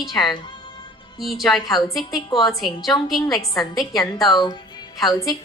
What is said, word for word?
場。而在求職的過程中經歷神的引導，求職